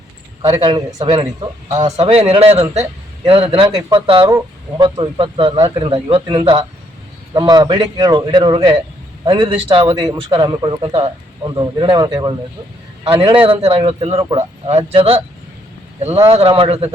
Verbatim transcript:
ಕಾರ್ಯಕಾರಿಣಿ ಸಭೆ ನಡೆಯಿತು. ಆ ಸಭೆಯ ನಿರ್ಣಯದಂತೆ ಏನಾದರೆ ದಿನಾಂಕ ಇಪ್ಪತ್ತಾರು ಒಂಬತ್ತು ಇಪ್ಪತ್ತ ನಾಲ್ಕರಿಂದ ಇವತ್ತಿನಿಂದ ನಮ್ಮ ಬೇಡಿಕೆಗಳು ಈಡೇರುವವರೆಗೆ ಅನಿರ್ದಿಷ್ಟಾವಧಿ ಮುಷ್ಕರ ಹಮ್ಮಿಕೊಳ್ಬೇಕಂತ ಒಂದು ನಿರ್ಣಯವನ್ನು ಕೈಗೊಳ್ಳಲಾಯಿತು. ಆ ನಿರ್ಣಯದಂತೆ ನಾವು ಇವತ್ತೆಲ್ಲರೂ ಕೂಡ ರಾಜ್ಯದ ಎಲ್ಲ ಗ್ರಾಮಾಡಳಿತ